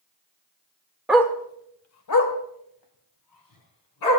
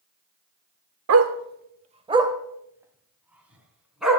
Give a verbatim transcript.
(no speech)